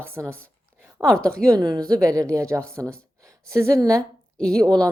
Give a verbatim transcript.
Artıq yönünüzü belirleyeceksiniz. Sizinle iyi olan